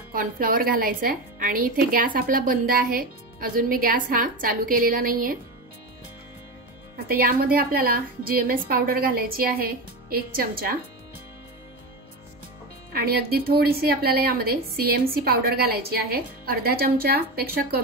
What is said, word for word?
Cornflower घालायचं आहे आणि इथे गॅस आपला बंद आहे, अजून मी गॅस हा चालू केलेला नाहीये। आता यामध्ये आपल्याला जीएमएस पावडर घालायची आहे एक चमचा आणि अगदी थोडीशी आपल्याला यामध्ये सीएमसी पावडर घालायची आहे, अर्धा चमचा पेक्षा कमी